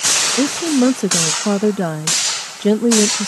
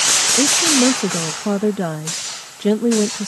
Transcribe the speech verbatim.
Eighteen months ago, Father died. Gently went to